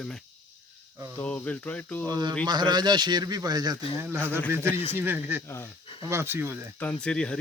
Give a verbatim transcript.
में तो will try to महाराजा शेर भी पाए जाते हैं, लिहाजा बेहतर इसी में वापसी हो जाए। तानसेरी हरी